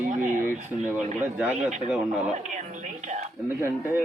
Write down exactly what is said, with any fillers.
TB AIDS ఉండే వాళ్ళు కూడా జాగ్రత్తగా ఉండాలి. ఎందుకంటే